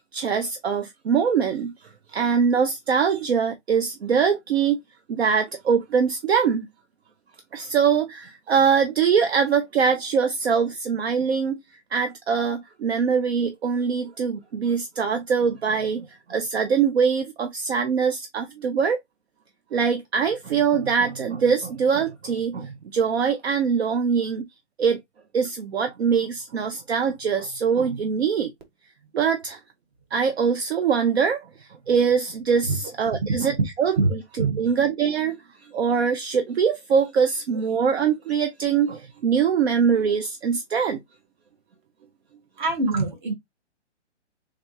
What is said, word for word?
chess of moment, and nostalgia is the key that opens them. So, uh, do you ever catch yourself smiling at a memory only to be startled by a sudden wave of sadness afterward? Like, I feel that this duality, joy and longing, it is what makes nostalgia so unique. But I also wonder, is this uh, is it healthy to linger there, or should we focus more on creating new memories instead? I know